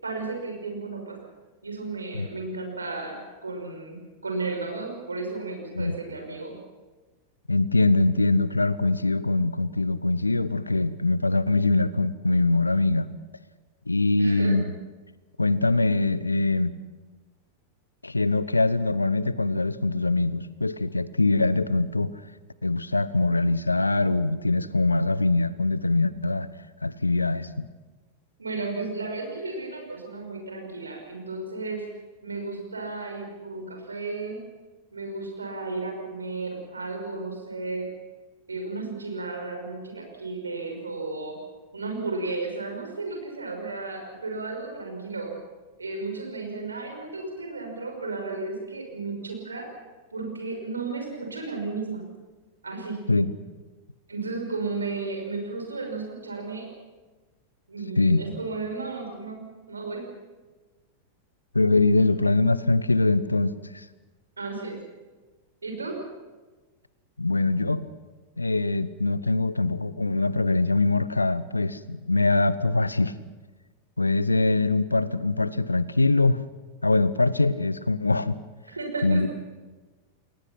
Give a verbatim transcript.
Parece que tiene una pata, y eso me, me encanta con, con Nergado, por eso me gusta ese gallego. Entiendo, entiendo, claro, coincido con, contigo, coincido porque me pasa muy similar con, con mi mejor amiga. Y cuéntame, eh, ¿qué es lo que haces normalmente cuando sales con tus amigos? Pues, ¿qué, qué actividad de pronto te gusta como realizar o tienes como más afinidad con determinadas actividades? Bueno, pues la verdad es que yo soy una persona muy tranquila, entonces me gusta ir por un café, me gusta ir a comer algo, no sé, eh, unas enchiladas, unos chilaquiles o una hamburguesa, no sé lo que sea, o sea, pero algo tranquilo. Eh, muchos me dicen, ay, ¿no te gusta el teatro? Pero la verdad es que me choca porque no me escucho yo a mí misma, así. Sí, Entonces, como me, me frustro de no escucharme, mm, es sí. como de, no, pues no, no voy. Preferiría los planes más tranquilos entonces. Así. ¿Y tú? Bueno, yo eh, no tengo tampoco como una preferencia muy marcada, pues me adapto fácil. Puede ser un, par- un parche tranquilo. Ah, bueno, un parche es como, como